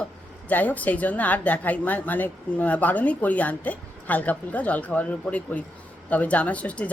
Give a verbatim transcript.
যাই হোক সেই জন্য আর দেখাই মানে বারণই করি আনতে, হালকা ফুলকা জল খাবারের উপরেই করি। তবে জামাই ষষ্ঠী